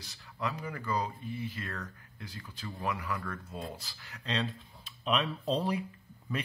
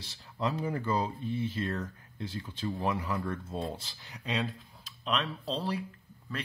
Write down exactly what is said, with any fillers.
I'm going to go E here is equal to one hundred volts. And I'm only